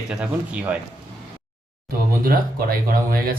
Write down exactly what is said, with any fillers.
দেখতে থাকুন কি হয়। তো বন্ধুরা কড়াই গরম হয়ে গেছে।